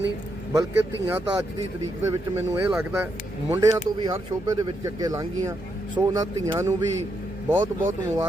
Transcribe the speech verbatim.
नहीं बल्कि ਧੀਆਂ ਤਾਂ ਅੱਜ ਦੀ ਤਰੀਕ ਦੇ ਵਿੱਚ ਮੈਨੂੰ ਇਹ ਲੱਗਦਾ ਮੁੰਡਿਆਂ ਤੋਂ ਵੀ ਹਰ ਸ਼ੋਭੇ ਦੇ ਵਿੱਚ ਅੱਗੇ ਲੰਘ ਗਈਆਂ। ਸੋ ਉਹਨਾਂ ਧੀਆਂ ਨੂੰ ਵੀ ਬਹੁਤ ਬਹੁਤ ਮੁਬਾਰਕ।